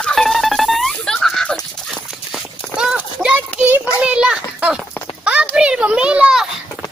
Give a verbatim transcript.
Jadi pemila. April pemila.